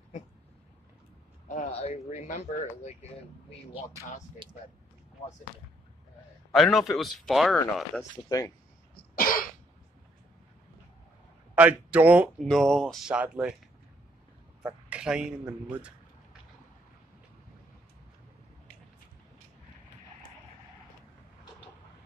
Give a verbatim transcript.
uh, I remember, like, uh, we walked past it, but it wasn't. Uh, I don't know if it was far or not. That's the thing. I don't know, sadly. For crying in the mud.